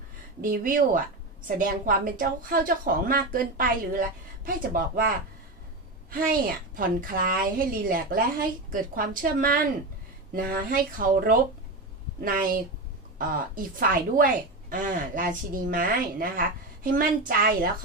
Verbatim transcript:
ดีวิลอะแสดงความเป็นเจ้าเข้าเจ้าของมากเกินไปหรืออะไรไพ่จะบอกว่าให้อ่ะผ่อนคลายให้รีแลกซ์และให้เกิดความเชื่อมั่นนะให้เคารพในออีกฝ่ายด้วยอ่าราชินีไม้นะคะให้มั่นใจแล้ว